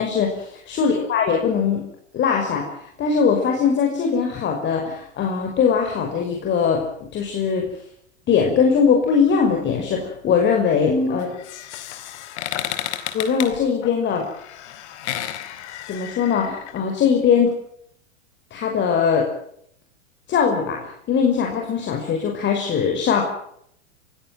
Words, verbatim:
但是数理化也不能落下。但是我发现在这边好的，呃，对娃好的一个就是点跟中国不一样的点是，我认为呃，我认为这一边的怎么说呢？呃，这一边他的教育吧，因为你想他从小学就开始上。